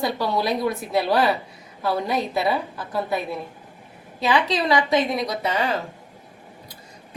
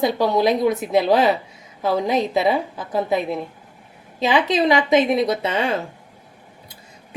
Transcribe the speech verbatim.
ಸ್ವಲ್ಪ ಮೂಲಂಗಿ ಉಳಿಸಿದ್ನಲ್ವಾ ಅವನ್ನ ಈ ಥರ ಹಾಕ್ಕೊತಾ ಇದ್ದೀನಿ. ಯಾಕೆ ಇವನ್ನ ಹಾಕ್ತಾ ಇದ್ದೀನಿ ಗೊತ್ತಾ?